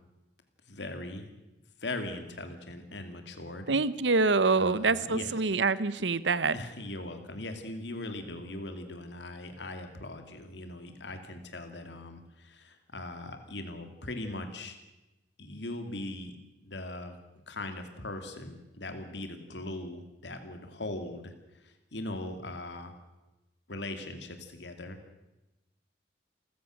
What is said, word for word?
Very, very intelligent and matured. Thank you. That's Uh, so yes. sweet. I appreciate that. You're welcome. Yes, you you really do. You really do, and I I applaud you. You know, y- I can tell that um uh you know pretty much you'll be the kind of person that will be the glue that would hold you know uh relationships together.